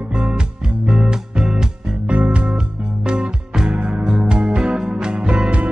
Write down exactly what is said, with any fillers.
(no speech)